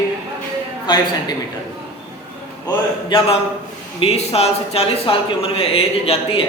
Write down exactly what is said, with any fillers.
Five centimetre. और जब हम बीस साल से चालीस साल की उम्र में एज जाती है